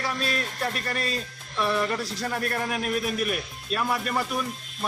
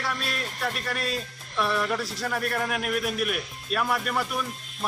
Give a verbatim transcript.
आम्ही त्या ठिकाणी गट शिक्षण अधिकाऱ्यांना निवेदन दिले. या माध्यमातून